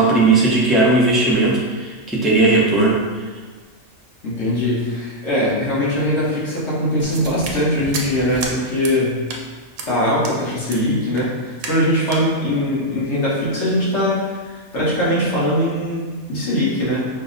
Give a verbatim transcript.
a premissa de que era um investimento que teria retorno. Entendi. É, realmente a renda fixa está compensando bastante hoje em dia, né? Porque está alta a taxa Selic, né? Quando a gente fala em, em renda fixa, a gente está praticamente falando em, em Selic, né?